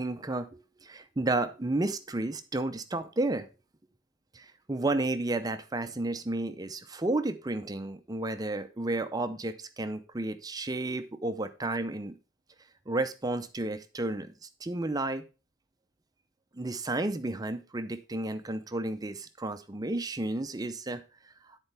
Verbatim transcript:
think uh, the mysteries don't stop there. One area that fascinates me is four D printing, whether where objects can create shape over time in response to external stimuli. The science behind predicting and controlling these transformations is uh,